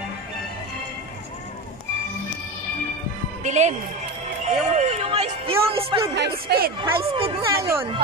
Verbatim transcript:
Dilim. Yung, yung, yung speed, speed, high speed nga yun.